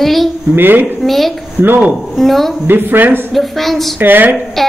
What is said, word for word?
reading, make, make, know, know, difference, difference, add, add.